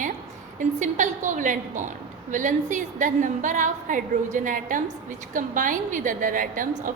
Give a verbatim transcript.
In simple covalent bond, valency is the number of hydrogen atoms which combine with other atoms of